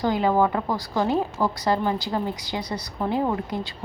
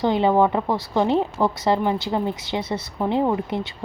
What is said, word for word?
so ఇలా water పోసుకొని ఒకసారి మంచిగా మిక్స్ చేసేసుకొని ఉడికించుకో